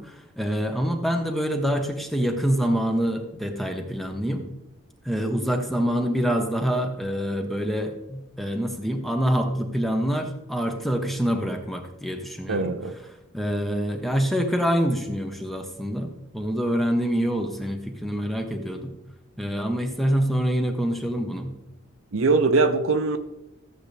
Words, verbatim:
Ee, ama ben de böyle daha çok işte yakın zamanı detaylı planlayayım. Ee, uzak zamanı biraz daha e, böyle e, nasıl diyeyim, ana hatlı planlar artı akışına bırakmak diye düşünüyorum. Evet. Ee, ya aşağı yukarı aynı düşünüyormuşuz aslında. Onu da öğrendiğim iyi oldu. Senin fikrini merak ediyordum. Ee, ama istersen sonra yine konuşalım bunu. İyi olur ya bu konunun